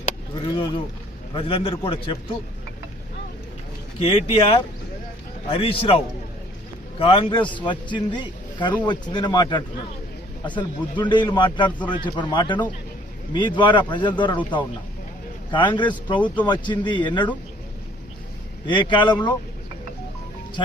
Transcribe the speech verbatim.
ఈరోజు ప్రజలందరూ కూడా చెప్తూ కేటీఆర్ హరీష్ రావు కాంగ్రెస్ వచ్చింది కరువు వచ్చిందని మాట్లాడుతున్నారు. అసలు బుద్ధుండేలు మాట్లాడుతున్నారని చెప్పిన మాటను మీ ద్వారా ప్రజల ద్వారా అడుగుతా ఉన్నా. కాంగ్రెస్ ప్రభుత్వం వచ్చింది ఎన్నడు, ఏ కాలంలో?